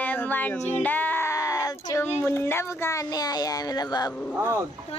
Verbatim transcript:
मंडप जो मुंडप गाने आया है मेरा बाबू।